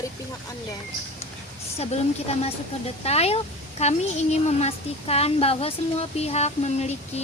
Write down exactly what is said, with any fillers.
dari pihak Anda? Sebelum kita masuk ke detail, kami ingin memastikan bahwa semua pihak memiliki